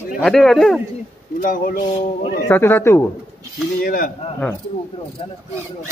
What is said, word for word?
Ada, ada. Tulang hollow. Satu-satu. Sini je lah. Ha. Terus, terus. Sana terus, terus.